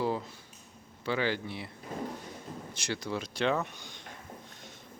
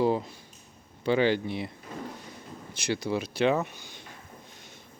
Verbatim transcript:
Передні четвертя